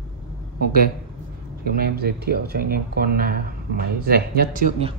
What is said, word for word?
Ok, thì hôm nay em giới thiệu cho anh em con là máy rẻ nhất trước nhé.